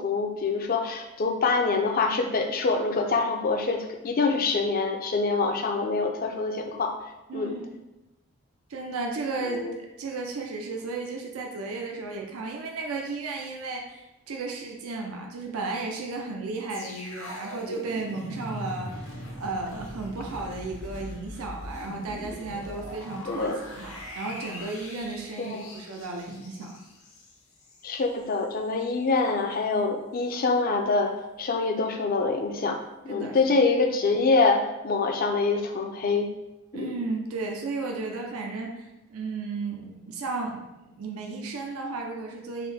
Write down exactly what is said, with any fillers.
读，比如说读八年的话是本硕，如果加上博士，一定是十年，十年往上的，没有特殊的情况。嗯，真的，这个这个确实是，所以就是在择业的时候也看了，因为那个医院因为这个事件嘛，就是本来也是一个很厉害的医院，然后就被蒙上了呃很不好的一个影响吧，然后大家现在都非常唾弃它，然后整个医院的声誉也受到了影响。是的，整个医院啊，还有医生啊的声誉都受到了影响。嗯，对这一个职业抹上了一层黑。嗯，对，所以我觉得反正，嗯，像你们医生的话，如果是做医